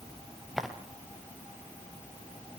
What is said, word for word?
(no speech)